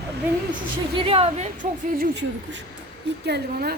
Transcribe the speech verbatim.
Benim için şekeri abi çok feci uçuyordu kuş. İlk geldi bana